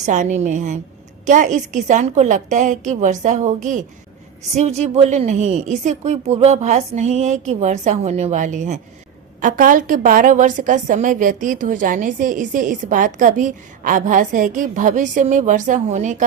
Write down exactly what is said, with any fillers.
परेशानी में है। क्या इस किसान को लगता है कि वर्षा होगी? शिव जी बोले नहीं, इसे कोई पूर्वाभास नहीं है कि वर्षा होने वाली है। अकाल के बारह वर्ष का समय व्यतीत हो जाने से इसे इस बात का भी आभास है कि भविष्य में वर्षा होने का